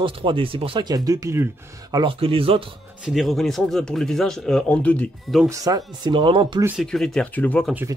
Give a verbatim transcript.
trois D. C'est pour ça qu'il y a deux pilules. Alors que les autres, c'est des reconnaissances pour le visage euh, en deux D. Donc ça, c'est normalement plus sécuritaire. Tu le vois quand tu fais